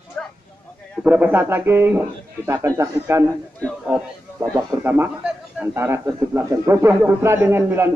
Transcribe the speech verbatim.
Beberapa saat lagi kita akan saksikan kick off babak pertama antara kesebelasan Bojong Putra dengan Milan